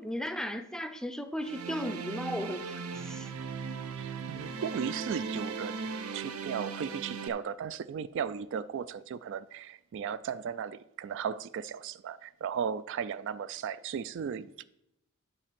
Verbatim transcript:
你在马来西亚平时会去钓鱼吗？我很好奇。钓鱼是有人去钓，会会去钓的，但是因为钓鱼的过程就可能你要站在那里，可能好几个小时嘛，然后太阳那么晒，所以是